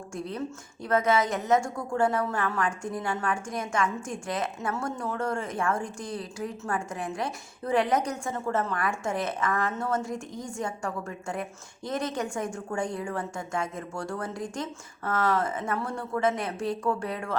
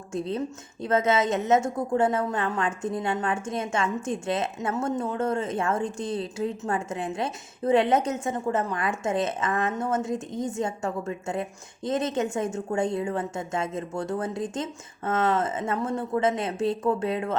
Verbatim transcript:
ಹೋಗ್ತೀವಿ. ಇವಾಗ ಎಲ್ಲದಕ್ಕೂ ಕೂಡ ನಾವು ನಾನು ಮಾಡ್ತೀನಿ ನಾನು ಮಾಡ್ತೀನಿ ಅಂತ ಅಂತಿದ್ರೆ ನಮ್ಮನ್ನು ನೋಡೋರು ಯಾವ ರೀತಿ ಟ್ರೀಟ್ ಮಾಡ್ತಾರೆ ಅಂದರೆ ಇವರೆಲ್ಲ ಕೆಲಸನೂ ಕೂಡ ಮಾಡ್ತಾರೆ ಅನ್ನೋ ಒಂದು ರೀತಿ ಈಸಿಯಾಗಿ ತಗೊಬಿಡ್ತಾರೆ. ಏನೇ ಕೆಲಸ ಇದ್ದರೂ ಕೂಡ ಹೇಳುವಂಥದ್ದಾಗಿರ್ಬೋದು, ಒಂದು ರೀತಿ ನಮ್ಮನ್ನು ಕೂಡ ನೆ ಬೇಕೋ ಬೇಡವೋ